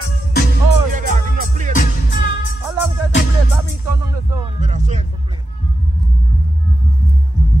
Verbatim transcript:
Oh, yeah, dog, I'm not playing. How long does the place? I mean, turn on the sound. But I saw it for play.